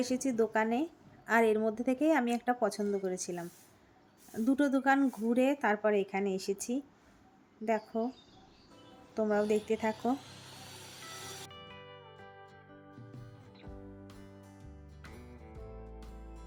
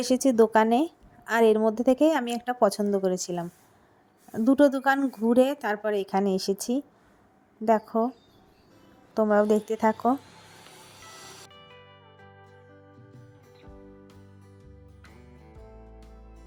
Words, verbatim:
এসেছি দোকানে, আর এর মধ্যে থেকেই আমি একটা পছন্দ করেছিলাম। দুটো দোকান ঘুরে তারপরে এখানে এসেছি। দেখো, তোমরাও দেখতে থাকো।